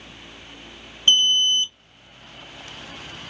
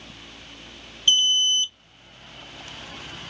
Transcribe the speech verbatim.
(no speech)